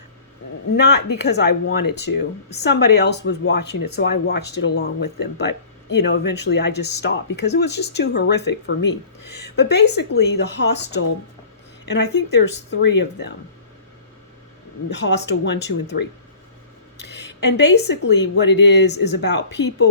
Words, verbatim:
not because I wanted to. Somebody else was watching it, so I watched it along with them. But, you know, eventually I just stopped because it was just too horrific for me. But basically, the hostel, and I think there's three of them, hostel one, two, and three. And basically what it is, is about people